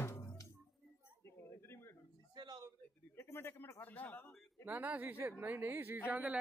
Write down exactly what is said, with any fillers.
ਇੱਕ ਮਿੰਟ ਇੱਕ ਮਿੰਟ ਖੜ ਜਾ ਨਾ ਨਾ ਸ਼ੀਸ਼ੇ ਨਹੀਂ ਨਹੀਂ ਸ਼ੀਸ਼ਿਆਂ ਦੇ